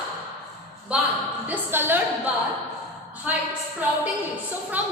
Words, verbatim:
bar, this colored bar hides sprouting leaves. So from